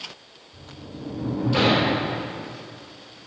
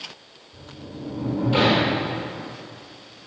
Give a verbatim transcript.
(no speech)